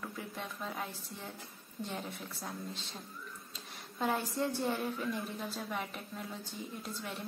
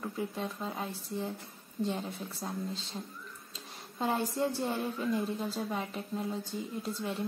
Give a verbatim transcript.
to prepare for I C A R J R F examination. For I C A R J R F in agriculture biotechnology, it is very